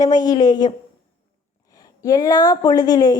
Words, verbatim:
தனிமையிலேயும் எல்லா பொழுதிலேயும்